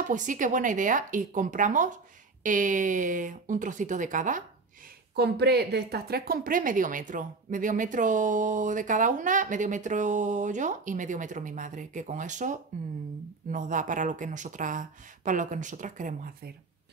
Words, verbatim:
pues sí, qué buena idea. Y compramos eh, un trocito de cada. Compré, de estas tres compré medio metro. Medio metro de cada una, medio metro yo y medio metro mi madre. Que con eso mmm, nos da para lo que nosotras, para lo que nosotras queremos hacer.